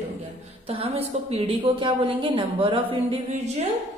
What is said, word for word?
हो गया। तो हम इसको पीडी को क्या बोलेंगे, नंबर ऑफ इंडिविजुअल